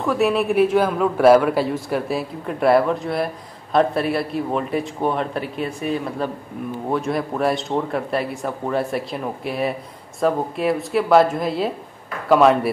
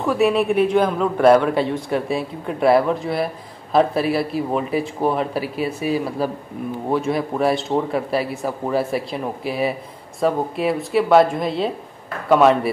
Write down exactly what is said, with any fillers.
को देने के लिए जो है हम लोग ड्राइवर का यूज़ करते हैं, क्योंकि ड्राइवर जो है हर तरीक़ा की वोल्टेज को हर तरीके से मतलब वो जो है पूरा स्टोर करता है कि सब पूरा सेक्शन ओके है, सब ओके है, उसके बाद जो है ये कमांड देता है।